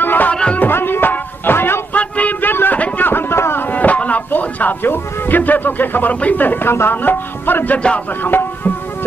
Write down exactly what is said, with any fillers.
किथे तोखे ख़बर पई त खानदान पर जजात खां